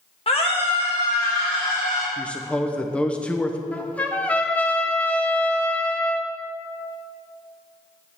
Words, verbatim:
You suppose that those two are...